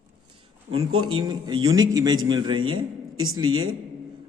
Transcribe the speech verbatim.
उनको unique image मिल रही है, इसलिए